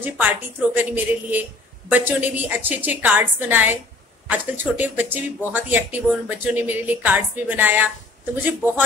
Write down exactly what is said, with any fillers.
मुझे party throw करी मेरे लिए। बच्चों ने भी अच्छे अच्छे कार्ड्स बनाए, आजकल छोटे बच्चे भी बहुत ही एक्टिव हो, उन बच्चों ने मेरे लिए कार्ड्स भी बनाया, तो मुझे बहुत